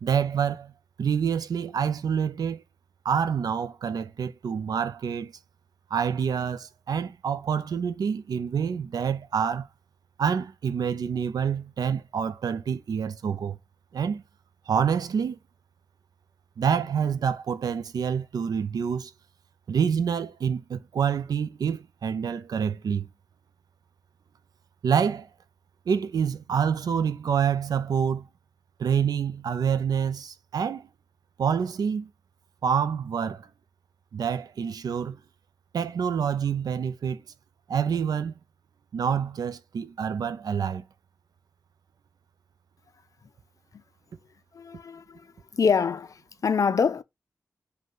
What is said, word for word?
that were previously isolated are now connected to markets, ideas, and opportunity in ways that are unimaginable ten or twenty years ago. And honestly, that has the potential to reduce regional inequality if handled correctly. Like it is also required support, training, awareness, and policy farm work that ensure technology benefits everyone, not just the urban elite. Yeah, another